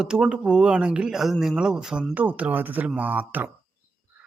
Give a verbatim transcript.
ഒത്തുകൊണ്ട് പോവുകയാണെങ്കിൽ അത് നിങ്ങളുടെ സ്വന്തം ഉത്തരവാദിത്തത്തിൽ മാത്രം.